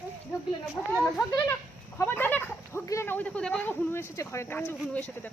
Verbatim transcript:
ঢোক দিলে না ঢোক দিলে না ঢোক দিলে না খবর দে না ঢোক দিলে না ওই দেখো দেখো হুনু এসেছে ঘরে গাছে হুনু এসেছে দেখো